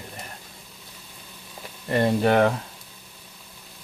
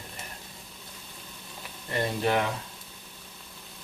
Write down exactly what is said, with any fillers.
And uh,